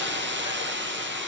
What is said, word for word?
(no speech)